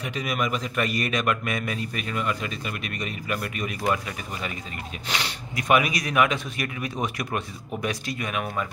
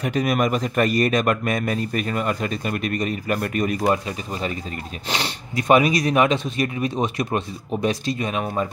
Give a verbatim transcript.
Arthritis में हमारे पास triad है, बट मैं मैनिपुलेशन में आर्थराइटिस का टिपिकली इन्फ्लेमेटरी ओलिगो आर्थराइटिस वो सारी की सारी चीज़ें। The following is not associated with osteoporosis. Obesity जो है ना वो हमारे